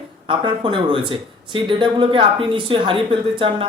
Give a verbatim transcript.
আপনার ফোনেও রয়েছে। সেই ডেটাগুলোকে আপনি নিশ্চয়ই হারিয়ে ফেলতে চান না।